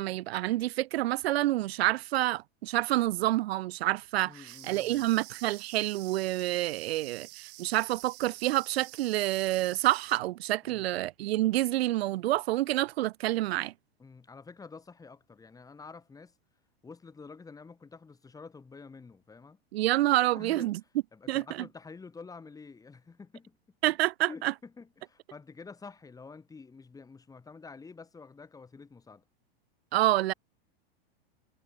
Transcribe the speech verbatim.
لمّا يبقى عندي فكرة مثلًا ومش عارفة مش عارفة أنظّمها، مش عارفة إمم. ألاقي لها مدخل حلو، آآ مش عارفة أفكّر فيها بشكل صح أو بشكل ينجز لي الموضوع، فممكن أدخل أتكلّم معاه. إمم، على فكرة ده صحّي أكتر، يعني أنا أعرف ناس وصلت لدرجة إن هي ممكن تاخد استشارة طبية منه، فاهمة؟ يا نهار أبيض! تبقى تبعت له التحاليل وتقول له اعمل إيه. فأنتِ كده صح، اللي هو أنتِ مش ب مش معتمدة عليه بس واخداه كوسيلة مساعدة. آه، لأ